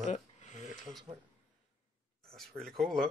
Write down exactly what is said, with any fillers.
That's really cool though.